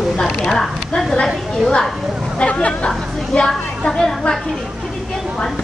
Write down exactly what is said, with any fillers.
来行啦，咱就来去游啊游，来天长水啊，逐个人来去哩去哩点环。